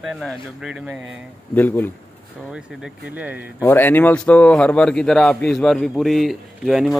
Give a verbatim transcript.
पहना जो ब्रीड में है, बिल्कुल, तो इसे देख के लिए। और एनिमल्स तो हर बार की तरह आपकी इस बार भी पूरी जो एनिमल